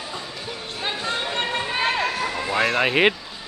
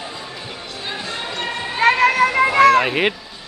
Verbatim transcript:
Wide ahead.